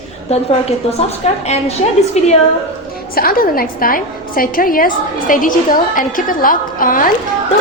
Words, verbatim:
Don't forget to subscribe and share this video. So until the next time, stay curious, stay digital, and keep it locked on